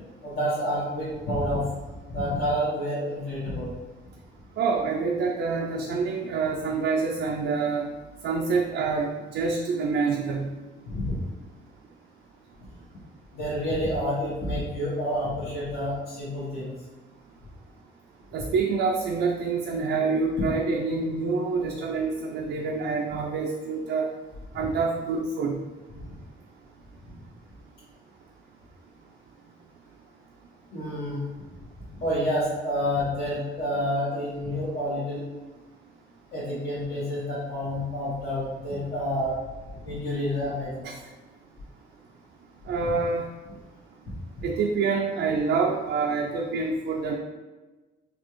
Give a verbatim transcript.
That's I'm bit proud of. The color were incredible. Oh, I bet that uh, the stunning uh, sunrises and uh, sunset are just the magical. They really are. It make you uh, appreciate the simple things. Uh, speaking of similar things, and have you tried any new restaurants in the Devon? I am always to the hunt of good food. Mm. Oh yes, uh, there uh, in new or little Ethiopian places that found out out their uh, injury is amazing. Uh, Ethiopian, I love uh, Ethiopian food.